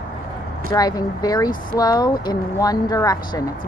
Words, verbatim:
Driving very slow in one direction. It's